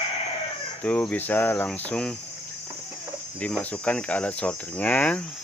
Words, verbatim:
Itu bisa langsung dimasukkan ke alat sorternya.